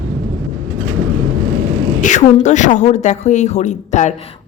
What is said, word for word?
সুন্দর শহর দেখো এই হরিদ্বার।